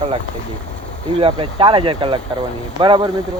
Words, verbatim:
કલાક થઈ ગઈ એવી આપણે ચાર હજાર કલાક કરવાની બરાબર મિત્રો।